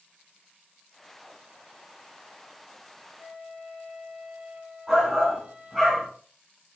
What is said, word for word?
(no speech)